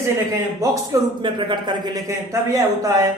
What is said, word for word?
से लिखें, बॉक्स के रूप में प्रकट करके लिखें, तब यह होता है